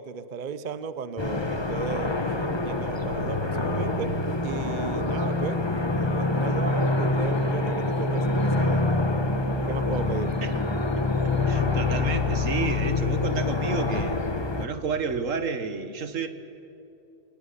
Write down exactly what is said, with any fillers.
Te, te estaré avisando cuando esté yendo para allá próximamente. Y nada, pues, ¿qué más puedo pedir? Totalmente, sí. De hecho, puedes contar conmigo que conozco varios lugares y yo soy